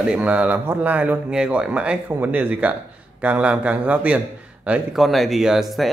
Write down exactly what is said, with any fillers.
để mà làm hotline luôn, nghe gọi mãi không vấn đề gì cả, càng làm càng giao tiền. Đấy thì con này thì sẽ